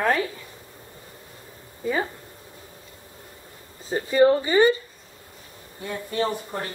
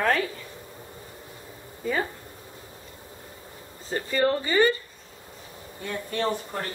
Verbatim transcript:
Right? Yep. Does it feel good? Yeah, it feels pretty